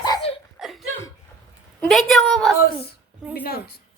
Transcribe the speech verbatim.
Bekle babası. Binance.